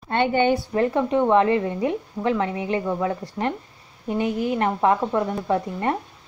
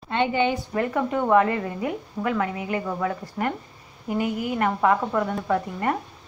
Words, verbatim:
Hi guys, welcome to வாழ்வியல் விருந்தில் உங்கள் மணிமேகலை கோபாலகிருஷ்ணன். இன்னைக்கு நாம பார்க்க போறது வந்து பாத்தீங்கன்னா